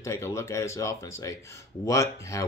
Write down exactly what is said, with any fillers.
take a look at itself and say, what have